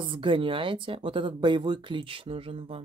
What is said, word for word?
сгоняете. Вот этот боевой клич нужен вам.